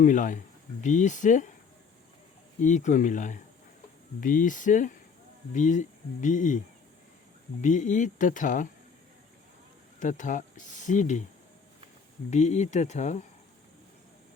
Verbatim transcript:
मिलाएं, बी से ई को मिलाएं, बी से B B E B E तथा तथा सी डी बी ई तथा